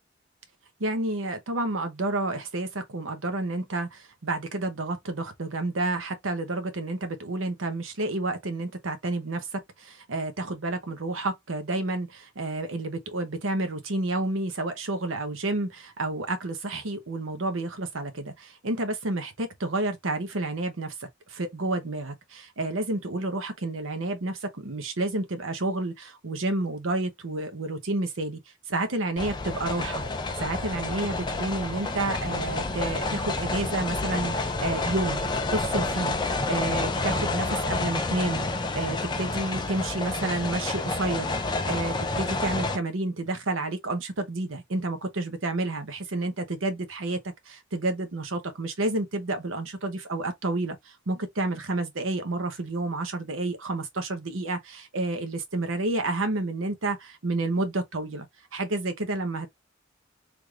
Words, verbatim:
يعني طبعًا مقدّرة إحساسك، ومقدّرة إن أنت بعد كده اتضغطت ضغطة جامدة، حتى لدرجة إن أنت بتقول أنت مش لاقي وقت إن أنت تعتني بنفسك، آآ تاخد بالك من روحك، دايمًا آآ اللي بتق بتعمل روتين يومي سواء شغل أو gym أو أكل صحّي، والموضوع بيخلص على كده. أنت بس محتاج تغيّر تعريف العناية بنفسك في جوّه دماغك، آآ لازم تقول لروحك إن العناية بنفسك مش لازم تبقى شغل وgym وdiet و وروتين مثالي، ساعات العناية بتبقى راحة، ساعات العناية بتكون إن أنت آآ ت تاخد إجازة مثلًا آآ يوم تفصل فيه، آآ تاخد نَفَس قبل ما تنام، آآ تبتدي تمشي مثلًا مشي قصير، آآ تبتدي تعمل تمارين تدخّل عليك أنشطة جديدة أنت ما كنتش بتعملها، بحيث إن أنت تجدد حياتك، تجدد نشاطك، مش لازم تبدأ بالأنشطة دي في أوقات طويلة، ممكن تعمل خمس دقايق مرة في اليوم، عشر دقايق، خمستاشر دقيقة، آآ الاستمرارية أهم من إن أنت من المدة الطويلة، حاجة زي كده لمّا هت